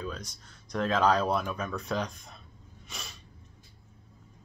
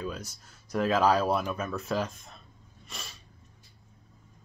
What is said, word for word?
is. So they got Iowa on November fifth.